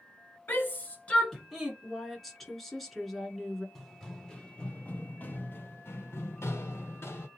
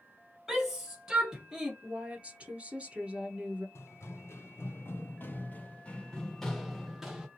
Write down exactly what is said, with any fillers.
Mister P. Wyatt's two sisters I knew.